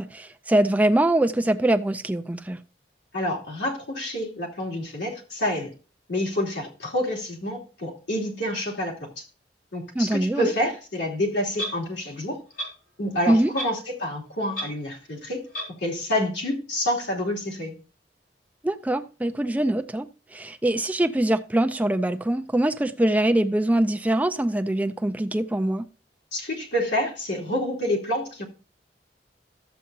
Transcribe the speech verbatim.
Ça aide vraiment ou est-ce que ça peut la brusquer au contraire? Alors, rapprocher la plante d'une fenêtre, ça aide, mais il faut le faire progressivement pour éviter un choc à la plante. Donc, ce que tu Entendu, peux ouais. faire, c'est la déplacer un peu chaque jour, ou alors Mmh. commencer par un coin à lumière filtrée pour qu'elle s'habitue sans que ça brûle ses feuilles. D'accord, bah, écoute, je note, hein. Et si j'ai plusieurs plantes sur le balcon, comment est-ce que je peux gérer les besoins différents sans que ça devienne compliqué pour moi? Ce que tu peux faire, c'est regrouper les plantes qui